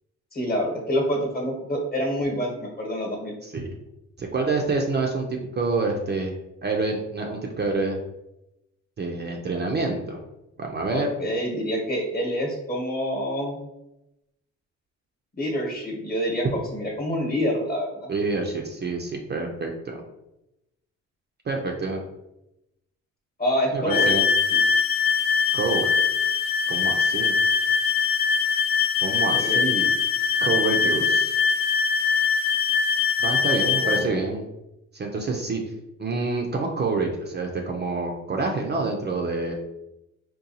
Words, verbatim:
Sí, la verdad es que los Cuatro Fantásticos eran muy buenos, me acuerdo, en los dos mil. Sí. Sí, ¿cuál de estos no es un típico este, héroe, no, un típico héroe de entrenamiento? Vamos a ver. Ok, diría que él es como leadership, yo diría que se mira como un líder, la verdad. Leadership, sí, sí, perfecto. Perfecto, Ah, es me parece Thor. bien. Sí. Coward, ¿cómo así? ¿Cómo Ok, así? Courageous. Va, está bien, me parece bien. Sí, entonces sí. Mm, ¿cómo courage? O sea, este como coraje, ¿no? Dentro de